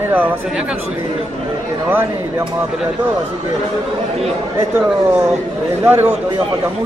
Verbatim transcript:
Va a ser difícil que nos gane y le vamos a dar pelea a todos, así que esto es largo, todavía falta mucho.